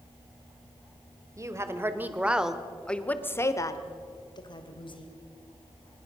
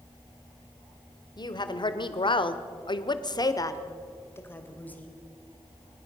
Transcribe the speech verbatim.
You haven't heard me growl, or you wouldn't say that, declared the Woozy.